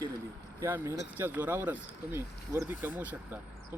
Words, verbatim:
केलेली त्या मेहनतीच्या जोरावरच तुम्ही वर्दी कमवू शकता.